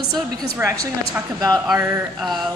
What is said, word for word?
episode because we're actually going to talk about our uh,